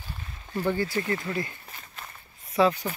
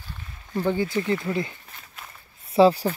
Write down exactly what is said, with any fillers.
बगीचे की थोड़ी साफ सफाई